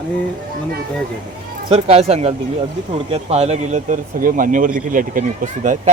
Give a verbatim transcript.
आणि नमूद उद्या केलं. सर काय सांगाल तुम्ही, अगदी थोडक्यात पाहायला गेलं तर सगळे मान्यवर देखील या ठिकाणी उपस्थित आहेत.